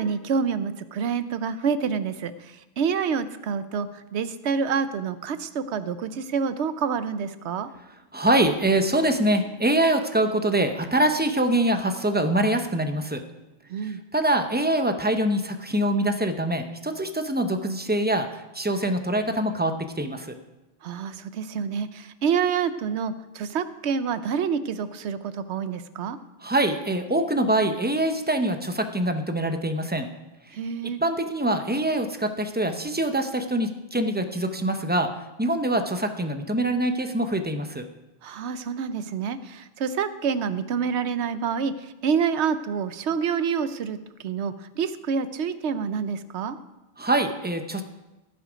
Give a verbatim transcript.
に興味を持つクライアントが増えてるんです。エーアイ を使うとデジタルアートの価値とか独自性はどう変わるんですか？はい、えーそうですね。エーアイ を使うことで新しい表現や発想が生まれやすくなります。うん、ただ、エーアイ は大量に作品を生み出せるため、一つ一つの独自性や希少性の捉え方も変わってきています。ああ、そうですよね。エーアイ アートの著作権は誰に帰属することが多いんですか？はい、えー多くの場合、エーアイ 自体には著作権が認められていません。へ一え。般的には エーアイ を使った人や指示を出した人に権利が帰属しますが、日本では著作権が認められないケースも増えています。ああ、そうなんですね。著作権が認められない場合、エーアイ アートを商業利用する時のリスクや注意点は何ですか？はい、えーちょ